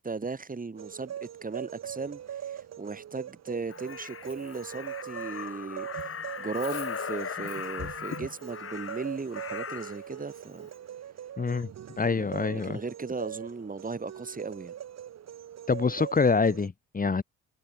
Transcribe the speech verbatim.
داخل مسابقة كمال أجسام، ومحتاج ت- تمشي كل سنتي جرام في في في جسمك بالملي والحاجات اللي زي كده ف امم ايوه آه، لكن ايوه. غير كده أظن الموضوع هيبقى قاسي قوي يعني. طب والسكر العادي يعني؟